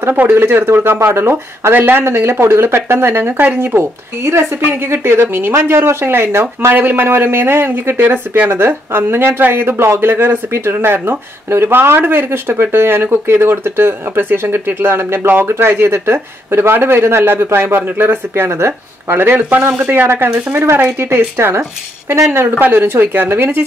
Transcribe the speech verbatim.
മാത്രം പൊടികൾ ചേർത്ത് കൊടുക്കാൻ പാടുള്ളൂ. അതെല്ലാം എന്നുണ്ടെങ്കിൽ പൊടികൾ പെട്ടെന്ന് തന്നെ അങ്ങ് കരിഞ്ഞു പോകും. ഈ റെസിപ്പി എനിക്ക് കിട്ടിയത് മിനിമം അഞ്ചാറ് വർഷങ്ങളായിട്ടുണ്ടാവും. മഴവിൽ മനോരമേന്ന് എനിക്ക് കിട്ടിയ റെസിപ്പിയാണത്. അന്ന് ഞാൻ ട്രൈ ചെയ്ത് ബ്ലോഗിലൊക്കെ റെസിപ്പി ഇട്ടിട്ടുണ്ടായിരുന്നു. അങ്ങനെ ഒരുപാട് പേർക്ക് ഇഷ്ടപ്പെട്ട് ഞാൻ കുക്ക് ചെയ്ത് കൊടുത്തിട്ട് അപ്രിസിയേഷൻ കിട്ടിയിട്ടുള്ളതാണ്. പിന്നെ ബ്ലോഗ് ട്രൈ ചെയ്തിട്ട് ഒരുപാട് പേര് നല്ല അഭിപ്രായം പറഞ്ഞിട്ടുള്ള റെസിപ്പിയാണത്. വളരെ എളുപ്പമാണ് നമുക്ക് തയ്യാറാക്കാൻ, അതേസമയം ഒരു വെറൈറ്റി ടേസ്റ്റ് ആണ്. പിന്നെ എന്നോട് പലരും ചോദിക്കാറുണ്ട്, വീണ ചേച്ചി